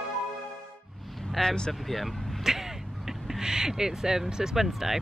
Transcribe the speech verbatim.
Um, so seven p m It's um, so it's Wednesday,